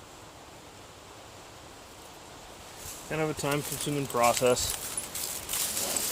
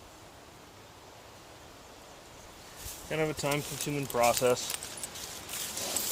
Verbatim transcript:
Kind of a time-consuming process.